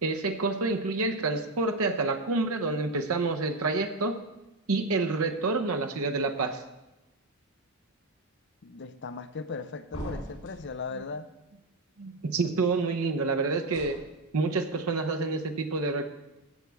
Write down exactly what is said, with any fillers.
Ese costo incluye el transporte hasta la cumbre donde empezamos el trayecto y el retorno a la ciudad de La Paz. Está más que perfecto por ese precio, la verdad. Sí, estuvo muy lindo. La verdad es que muchas personas hacen este tipo de